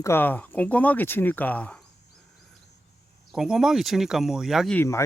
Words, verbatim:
그러니까 꼼꼼하게 치니까 꼼꼼하게 치니까 뭐 약이 많이